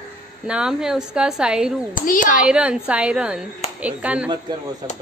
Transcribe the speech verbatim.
नाम है उसका सायरू, सायरन, सायरन। एक का मत कर वो सब।